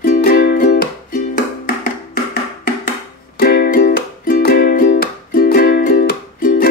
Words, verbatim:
(no speech)